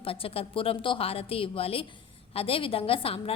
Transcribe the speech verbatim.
పచ్చకర్పూరంతో హారతి ఇవ్వాలి. అదేవిధంగా సాంబ్రాణి